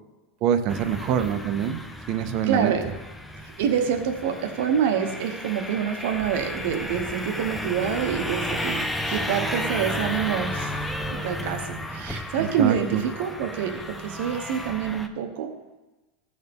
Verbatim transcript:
puedo descansar mejor, ¿no? También, sin eso en la Claro, mente. y de cierta fo forma es es como que una forma de de de sentirte motivado y de sen quitarte ese desánimos ya casi. ¿Sabes que me Exacto. identifico? Porque porque soy así también un poco.